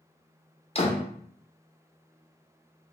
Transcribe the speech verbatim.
(no speech)